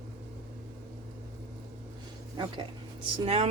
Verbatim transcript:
Okay, so now I'm